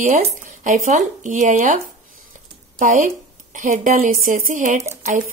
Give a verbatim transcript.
S hyphen E I F pipe head అని use చేసి head hyphen